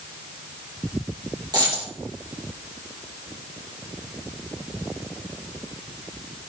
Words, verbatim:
(no speech)